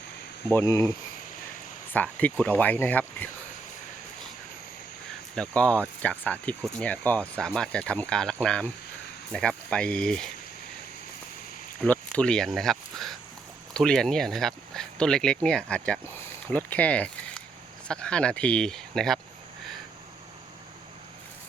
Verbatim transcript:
บนสระที่ขุดเอาไว้นะครับแล้วก็จากสระที่ขุดเนี่ยก็สามารถจะทำการลักน้ำนะครับไปลดทุเรียนนะครับทุเรียนเนี่ยนะครับต้นเล็กๆเนี่ยอาจจะลดแค่สักห้านาทีนะครับ